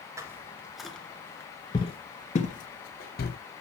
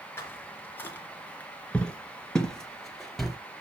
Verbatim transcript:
(no speech)